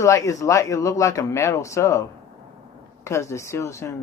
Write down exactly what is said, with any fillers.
Like it's like it looked like a metal sub, cause the seals in